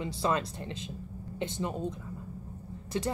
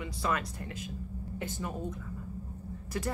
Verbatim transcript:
science technician. It's not all glamour.